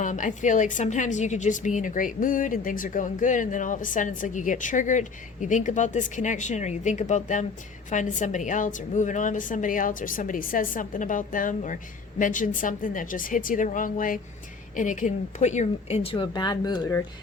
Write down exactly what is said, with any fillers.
Um, I feel like sometimes you could just be in a great mood and things are going good, and then all of a sudden it's like you get triggered. You think about this connection, or you think about them finding somebody else or moving on with somebody else, or somebody says something about them or mentions something that just hits you the wrong way, and it can put you into a bad mood. Or